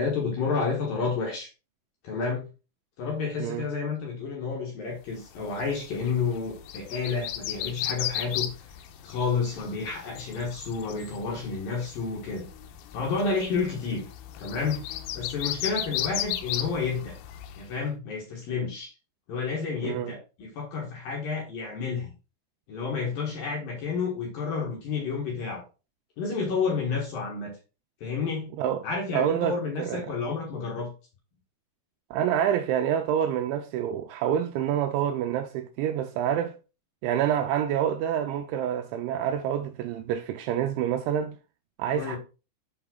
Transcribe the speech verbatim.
حياته بتمر عليه فترات وحشه، تمام؟ فترات بيحس فيها زي ما انت بتقول ان هو مش مركز او عايش كانه آلة، ما بيعملش حاجه في حياته خالص، ما بيحققش نفسه، ما بيطورش من نفسه وكده. الموضوع ده ليه حلول كتير، تمام؟ بس المشكله في الواحد ان هو يبدا، فاهم؟ ما يستسلمش، هو لازم يبدا يفكر في حاجه يعملها، اللي هو ما يفضلش قاعد مكانه ويكرر روتين اليوم بتاعه. لازم يطور من نفسه عامه، فاهمني؟ أو عارف يعني ايه اقول تطور من لك، نفسك ولا عمرك ما جربت؟ انا عارف يعني ايه اطور من نفسي، وحاولت ان انا اطور من نفسي كتير، بس عارف يعني انا عندي عقدة ممكن اسميها، عارف، عقدة البرفكشنزم مثلا. عايز امم